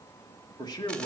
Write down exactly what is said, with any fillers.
for sheer